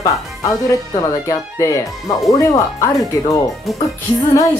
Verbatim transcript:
ぱアウトレットなだけあって、まあ俺はあるけど他傷ない